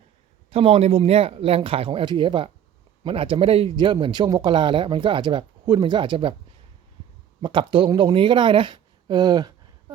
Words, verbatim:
ถ้ามองในมุมเนี้ยแรงขายของ แอล ที เอฟ อ่ะมันอาจจะไม่ได้เยอะเหมือนช่วงมกราแล้วมันก็อาจจะแบบหุ้นมันก็อาจจะแบบมากลับตัวตรงนี้ก็ได้นะเออ